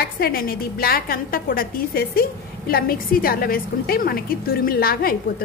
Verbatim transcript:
Back side అనేది black అంతా కూడా తీసేసి ఇలా మిక్సీ జార్లో వేసుకుంటే మనకి తురిమిలాగా అయిపోతుంది.